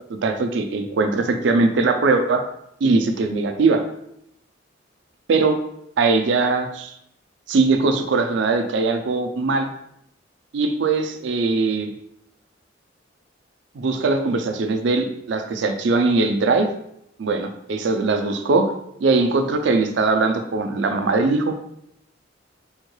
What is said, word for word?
total fue que encuentra efectivamente la prueba y dice que es negativa. Pero a ella sigue con su corazonada de que hay algo mal y pues eh, busca las conversaciones de él, las que se archivan en el Drive. Bueno, esas las buscó y ahí encontró que había estado hablando con la mamá del hijo